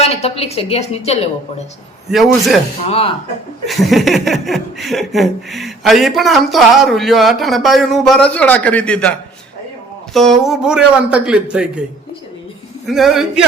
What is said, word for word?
તકલીફ છે, ગેસ નીચે લેવો પડે છે એવું છે. હા એ પણ આમ તો સારું લ્યો, અટાણે બાયુ નું ઉભા રજોડા કરી દીધા તો ઉભું રહેવાની તકલીફ થઈ ગઈ.